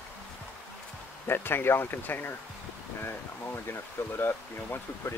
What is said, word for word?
that ten gallon container, and I'm only going to fill it up. You know, once we put it